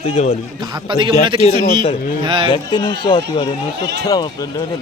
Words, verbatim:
তুই বলবি হাত পা দেখে মনে হচ্ছে কিছু নেই, দেখতে নুসো হতে পারে, নুসো ছাড়া